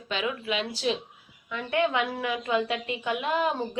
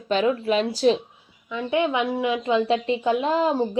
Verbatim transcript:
చెప్పారు. లంచ్ అంటే one twelve thirty కల్లా ముగ్గురు